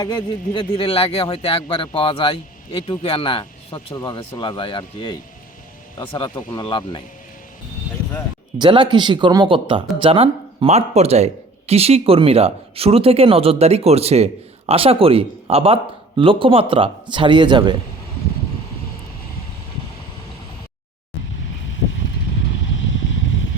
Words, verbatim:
আগে ধীরে ধীরে লাগে হয়তো একবারে পাওয়া যায় এইটুকু আর না সচ্ছলভাবে চলা যায় আর কি, এই তাছাড়া তো কোনো লাভ নাই। জেলা কৃষি কর্মকর্তা জানান, মাঠ পর্যায়ে কৃষি কর্মীরা শুরু থেকে নজরদারি করছে, আশা করি আবাদ লক্ষ্যমাত্রা ছাড়িয়ে যাবে।